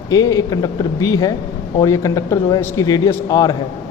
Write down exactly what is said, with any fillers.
ए एक conductor B है और ये कंडक्टर जो है इसकी रेडियस आर है।